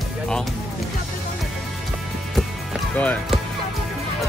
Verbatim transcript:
好，各位。